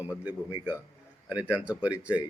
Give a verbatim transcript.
मधली भूमिका आणि त्यांचा परिचय